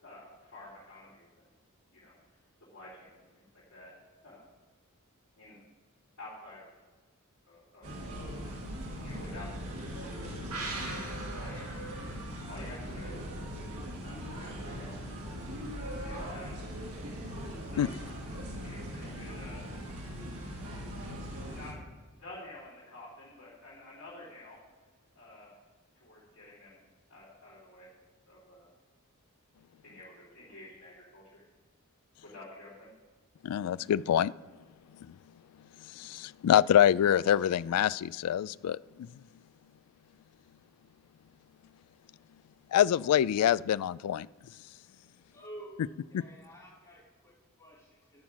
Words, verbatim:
uh, farm economies and, you know, supply chains and things like that. Uh, in outside of, of, of you know, without all you have to do is uh, mm. Yeah, that's a good point. Not that I agree with everything Massey says, but as of late, he has been on point. Oh, okay. I've got a quick question.